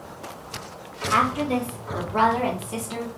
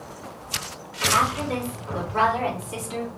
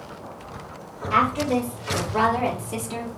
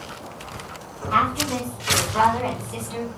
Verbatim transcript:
After this, the brother and sister